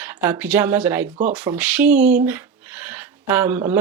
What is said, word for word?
uh, pajamas that I got from Shein. Um, I'm not